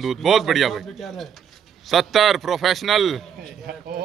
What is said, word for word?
दूध बहुत बढ़िया भाई। सत्तर प्रोफेशनल।